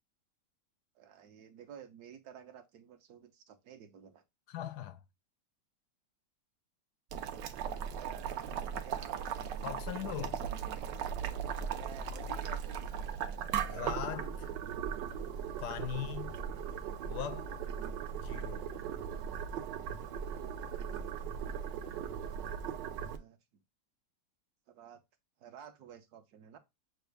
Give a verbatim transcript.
आ, ये देखो, मेरी तरह अगर आप दिन भर सोओगे तो सपने ही देखोगे ना। या या ऑप्शन दो। या सपने देखोगे, या वो भी या सही। रात, पानी, वक्त, जीरो। आ, रात। रात होगा इसका ऑप्शन है ना।